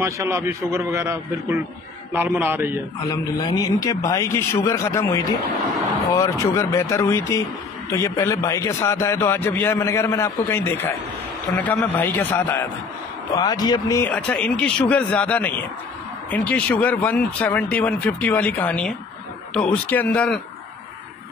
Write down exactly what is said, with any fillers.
माशाल्लाह अभी शुगर वगैरह बिल्कुल नॉर्मल आ रही है अल्हम्दुलिल्लाह। यानी इनके भाई की शुगर ख़त्म हुई थी और शुगर बेहतर हुई थी, तो ये पहले भाई के साथ आए। तो आज जब ये आए मैंने कहा मैंने आपको कहीं देखा है, तो उन्होंने कहा मैं भाई के साथ आया था। तो आज ये अपनी अच्छा इनकी शुगर ज़्यादा नहीं है, इनकी sugar one seventy one fifty वाली कहानी है। तो उसके अंदर